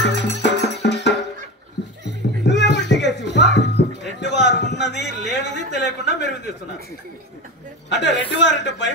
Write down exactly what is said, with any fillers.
రెడ్డివారు ఉన్నది లేనిది తెలియకుండా మెరుగు తీస్తున్నారు అంటే రెడ్డివారు